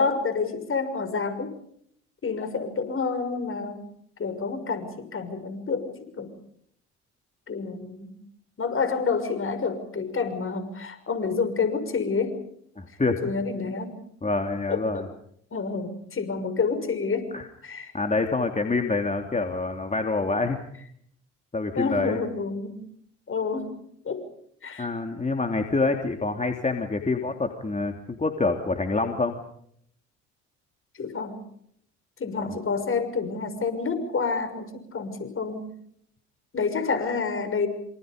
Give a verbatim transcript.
Từ đấy chị xem cỏ dạp ấy, thì nó sẽ ấn tượng hơn, nhưng mà kiểu có một cảnh chị cảm thấy ấn tượng, chị kiểu, kiểu nó ở trong đầu chị là kiểu cái cảnh mà ông đấy dùng cây bút chì ấy. Chủ nhớ cảnh đấy không? Vâng, nhớ rồi. Ừ, chỉ vào một cây bút chì ấy. À đấy, xong rồi cái meme đấy nó kiểu nó viral vậy sau cái phim đấy. Ừ. À, nhưng mà ngày xưa ấy chị có hay xem một cái phim võ thuật Trung Quốc kiểu của Thành Long không? Chị không. Thỉnh thoảng chị có xem kiểu như là xem lướt qua, chứ còn chị không. Đấy chắc chắn là đấy